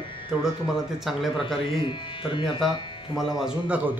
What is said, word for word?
तेवढं तुम्हाला ते चांगल्या प्रकारे येईल. तर मी आता तुम्हाला वाजवून दाखवतो.